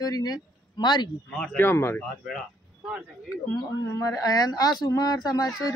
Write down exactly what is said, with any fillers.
चोरी ने मारी क्या मारी मार आंसू मारता मार